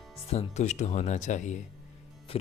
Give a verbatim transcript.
संतुष्ट होना चाहिए।